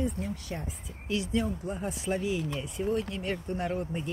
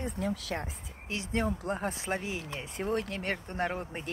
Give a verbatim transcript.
С днем счастья и с днем благословения! Сегодня Международный день